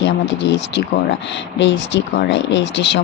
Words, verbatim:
আমাদের রেজিস্ট্রি করা রেজিস্ট্রি করাই রেজিস্ট্রির